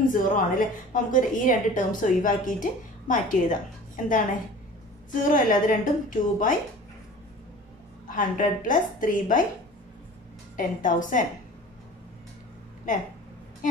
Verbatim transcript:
Zero ആണ് അല്ലേ. നമുക്ക് ഈ രണ്ട് ടേംസ് ഒഴിവാക്കിയിട്ട് മാറ്റി എഴുതാം. എന്താണ് സീറോ അല്ല, അത് രണ്ടും to by hundred plus three by ten thousand അല്ലേ.